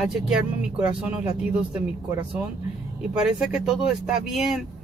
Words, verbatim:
al chequearme mi corazón, los latidos de mi corazón, y parece que todo está bien.